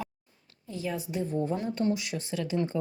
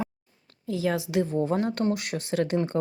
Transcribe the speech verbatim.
Я здивована, тому що серединка